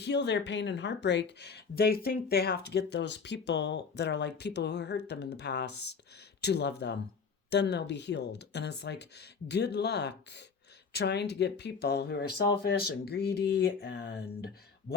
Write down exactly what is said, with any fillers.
heal their pain and heartbreak, they think they have to get those people that are like people who hurt them in the past to love them. Then they'll be healed. And it's like, good luck trying to get people who are selfish and greedy and